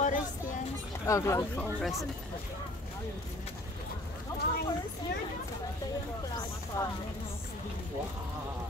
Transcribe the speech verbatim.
Forest yan. Oh, Cloud Forest. Ito yung platform. Wow.